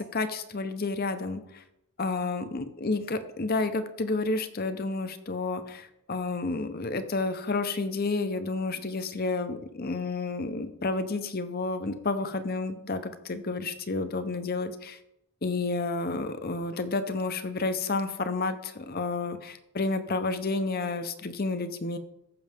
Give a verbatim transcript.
качество людей рядом. А, м, и ка да, и как ты говоришь, что я думаю, что, ам, это хорошая идея. Я думаю, что если, м, проводить его по выходным, так как ты говоришь, тебе удобно делать, и, э, тогда ты можешь выбирать сам формат, э, времяпровождения с другими людьми.